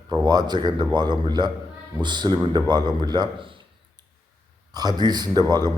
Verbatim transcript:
പ്രവാചകൻ്റെ ഭാഗമില്ല, മുസ്ലിമിൻ്റെ ഭാഗമില്ല, ഹദീസിൻ്റെ ഭാഗമില്ല.